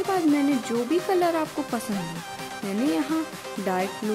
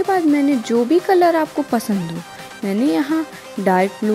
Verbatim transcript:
उसके बाद मैंने जो भी कलर आपको पसंद हो, मैंने यहाँ डार्क ब्लू